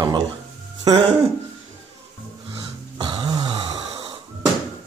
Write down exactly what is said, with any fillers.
عمل